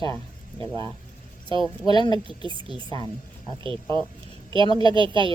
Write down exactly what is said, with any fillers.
siya, diba? So, walang nagkikis-kisan. Okay po. Kaya maglagay kayo